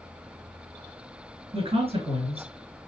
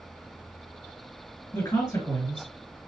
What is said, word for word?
The consequence